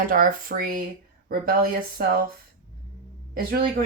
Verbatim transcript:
and our free, rebellious self is really going